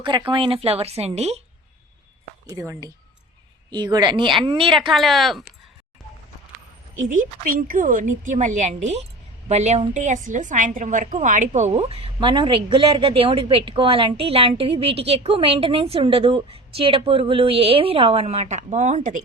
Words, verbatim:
ఒక రకమైన ఫ్లవర్స్ అండి, ఇదిగోండి. ఇవి కూడా నీ అన్ని రకాల. ఇది పింక్ నిత్యమల్లి అండి, భలే ఉంటాయి అసలు, సాయంత్రం వరకు వాడిపోవు. మనం రెగ్యులర్గా దేవుడికి పెట్టుకోవాలంటే ఇలాంటివి, వీటికి ఎక్కువ మెయింటెనెన్స్ ఉండదు, చీడ పురుగులు ఏమీ రావు అనమాట, బాగుంటుంది.